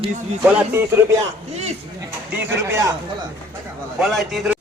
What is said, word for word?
बोला तीस रुपया तीस रुपया बोला तीस रुपया